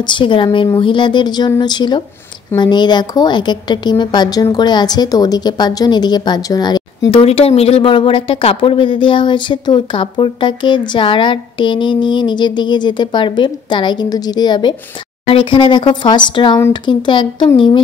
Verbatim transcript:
হচ্ছে গ্রামের মহিলাদের জন্য ছিল। মানে দেখো এক একটা টিমে পাঁচজন করে আছে, তো ওদিকে পাঁচজন এদিকে পাঁচজন, আর দড়িটার মিডল বরাবর একটা কাপড় বেঁধে দেওয়া হয়েছে। তো ওই কাপড়টাকে যারা টেনে নিয়ে নিজের দিকে যেতে পারবে তারাই কিন্তু জিতে যাবে। আর এখানে দেখো ফার্স্ট রাউন্ড কিন্তু একদম নিমে